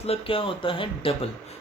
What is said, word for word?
मतलब क्या होता है डबल।